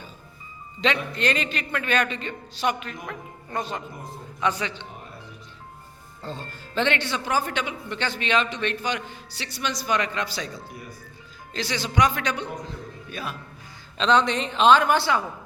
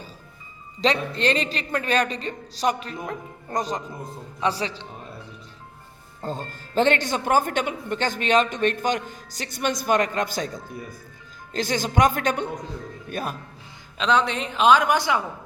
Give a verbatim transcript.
Then any treatment we have to give? Shock treatment? No shock. As such. Uh-huh. Whether it is a profitable, because we have to wait for six months for a crop cycle. Yes. Is it profitable? Profitable. Yeah. அதாவது ஆறு மாதம் ஆகும்